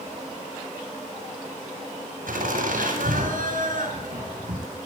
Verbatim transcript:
(no speech)